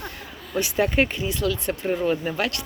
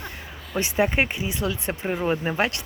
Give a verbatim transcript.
Ось таке крісло, це природне, бачите?